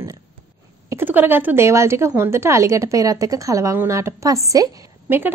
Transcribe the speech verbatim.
එකතු කරගත්තු දේවල් ටික හොඳට අලිගට පෙරත් එක්ක කලවම් වුණාට පස්සේ මේකට